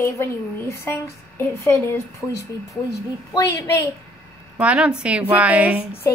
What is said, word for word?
when you leave things. If it is, please be, please be, please be. Well, I don't see if why.